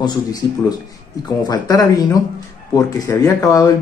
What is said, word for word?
con sus discípulos, y como faltara vino, porque se había acabado el